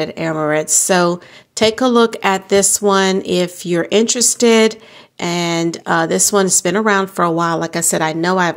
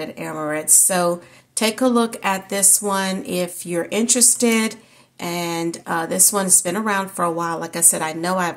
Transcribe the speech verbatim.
Emirates. So take a look at this one if you're interested. And uh, this one has been around for a while. Like I said, I know I've